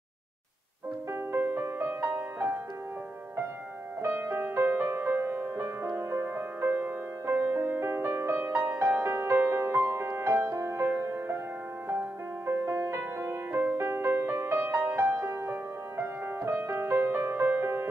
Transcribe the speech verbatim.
(no speech)